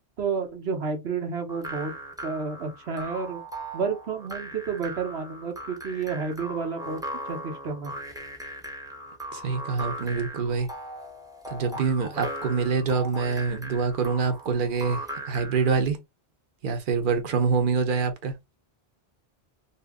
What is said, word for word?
तो जो हाइब्रिड है वो बहुत अ, अच्छा है, और वर्क फ्रॉम होम से तो बेटर मानूंगा, क्योंकि ये हाइब्रिड वाला बहुत अच्छा सिस्टम है। सही कहा आपने बिल्कुल भाई। तो जब भी आपको मिले जॉब, मैं दुआ करूँगा आपको लगे हाइब्रिड वाली, या फिर वर्क फ्रॉम होम ही हो जाए आपका।